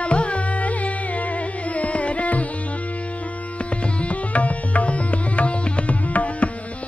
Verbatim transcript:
(no speech)